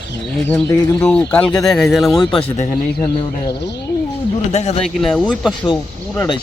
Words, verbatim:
এইখান থেকে কিন্তু কালকে দেখাইছিলাম ওই পাশে, দেখেন এইখানেও দেখা যায়, দূরে দেখা যায় কিনা ওই পাশেও পুরাটাই